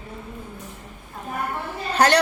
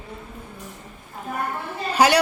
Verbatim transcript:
hello